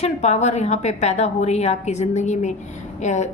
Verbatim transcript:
Power यहाँ पे पैदा हो रही है आपकी ज़िंदगी में।